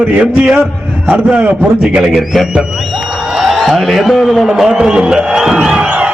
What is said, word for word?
எம்ஜிஆர், அடுத்ததாக புரட்சி கலைஞர் கேப்டன். அதுல எந்த விதமான மாற்றம் இல்லை.